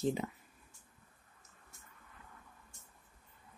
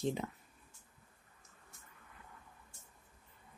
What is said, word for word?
كده.